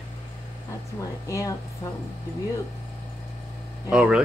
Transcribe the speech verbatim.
That's my aunt from Dubuque. And oh, really?